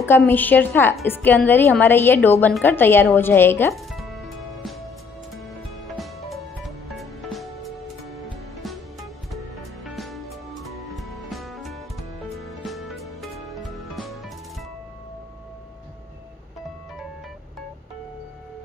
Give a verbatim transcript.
का मिक्सचर था इसके अंदर ही हमारा ये डो बनकर तैयार हो जाएगा।